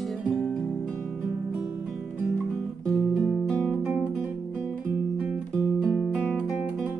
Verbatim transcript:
(no speech)